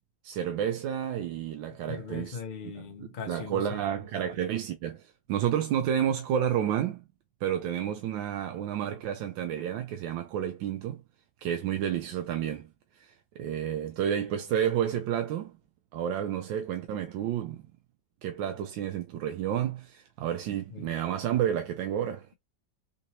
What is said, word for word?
cerveza y la Cerveza característica, y la casi no sé cola qué. característica. Nosotros no tenemos cola román, pero tenemos una, una marca santandereana que se llama Cola y Pinto, que es muy deliciosa también. Eh, entonces ahí pues te dejo ese plato. Ahora no sé, cuéntame tú qué platos tienes en tu región, a ver si me da más hambre de la que tengo ahora.